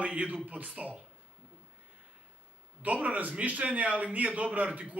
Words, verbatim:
idu pod stol. Dobro razmišljanje, ali nije dobra artikulacija.